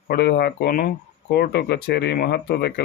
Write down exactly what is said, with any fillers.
ಹೊಡೆದು ಹಾಕುವನು. ಕೋರ್ಟು ಕಚೇರಿ ಮಹತ್ವದ ಕೆಲಸ